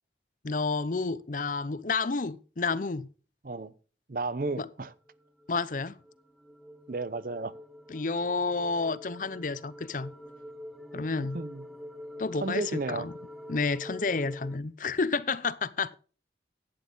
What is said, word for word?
너무, 나무, 나무, 나무. 어, 나무. 마, 맞아요? 네, 맞아요. 요, 좀 하는데요, 저. 그쵸? 그러면 또 뭐가 있을까? 천재시네요. 네, 천재예요, 저는.